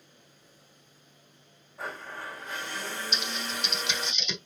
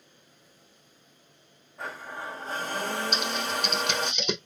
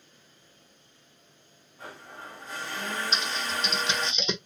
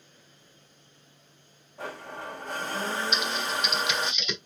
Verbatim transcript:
(no speech)